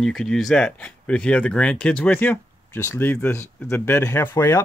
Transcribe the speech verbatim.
you could use that. But if you have the grandkids with you, just leave the, the bed halfway up.